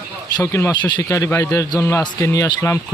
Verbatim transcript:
শৌখিন মৎস্য শিকারী ভাইদের জন্য আজকে নিয়ে আসলাম